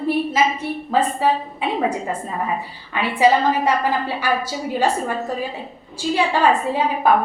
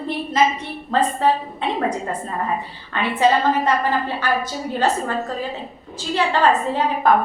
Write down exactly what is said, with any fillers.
तुम्ही नक्की मस्त आणि मजेत असणार आहात. आणि चला मग आता आपण आपल्या आजच्या व्हिडिओला सुरुवात करूयात. ॲक्च्युली आता वाजलेले आहे पाऊण